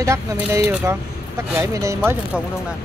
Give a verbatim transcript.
Đất này mini rồi con, đất rễ mini mới trong thùng luôn nè.